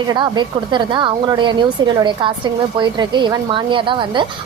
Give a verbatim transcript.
Update கொடுத்துருந்தேன். அவங்களுடைய new சீரியலுடைய காஸ்டிங்குமே போயிட்டுருக்கு. ஈவன் மான்யா தான் வந்து